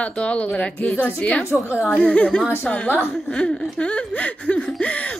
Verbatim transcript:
Doğal olarak evet, göz açıkken çok alıyordu maşallah.